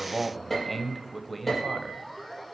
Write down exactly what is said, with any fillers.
The ball aimed quickly and fired.